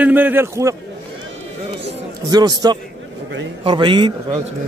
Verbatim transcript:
النمرة ديال خويا صفر ستة أربعين أربعين